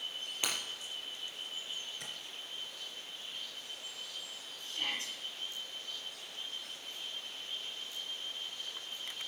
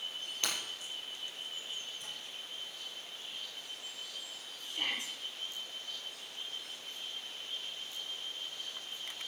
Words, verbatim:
(no speech)